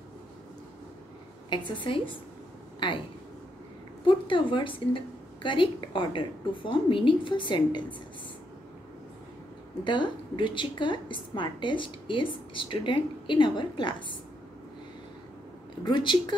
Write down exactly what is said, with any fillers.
Exercise I. Put the words in the correct order to form meaningful sentences. The Ruchika smartest is student in our class. Ruchika